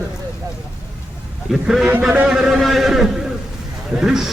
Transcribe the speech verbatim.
ഇത്രയും മനോഹരമായൊരു